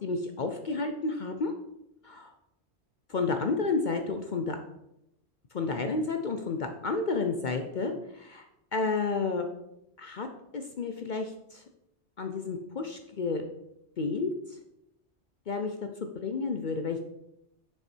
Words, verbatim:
die mich aufgehalten haben, von der anderen Seite und von der, von der einen Seite und von der anderen Seite äh, hat es mir vielleicht an diesem Push gefehlt, der mich dazu bringen würde, weil ich